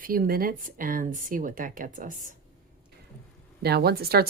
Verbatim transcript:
few minutes and see what that gets us. Now, once it starts